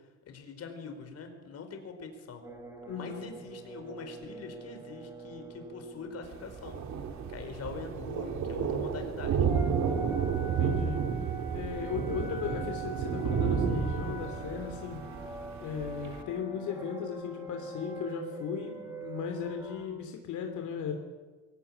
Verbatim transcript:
de, de amigos, né? Não tem competição. Mas existem algumas trilhas que existem, que, que possuem classificação. Que aí já é o que é outra modalidade. Entendi. É, outra coisa que você está falando da nossa região, da Serra, assim, é, tem alguns eventos assim, de passeio que eu já fui, mas era de bicicleta, né?